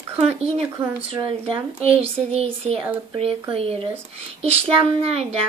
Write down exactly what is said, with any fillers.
Kon, yine kontrolden eğrisi değilseyi alıp buraya koyuyoruz. İşlemlerden